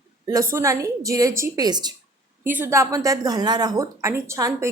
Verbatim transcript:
लसूण आणि जिऱ्याची पेस्ट ही सुद्धा आपण त्यात घालणार आहोत आणि छानपैकी